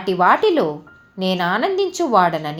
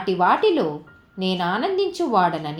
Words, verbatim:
అట్టి వాటిలో నేను ఆనందించువాడనని